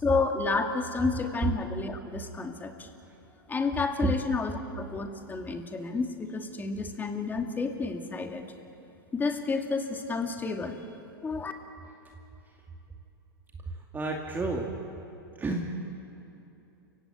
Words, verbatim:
So large systems depend heavily on this concept. Encapsulation also supports the maintenance because changes can be done safely inside it. This keeps the system stable. Uh, true.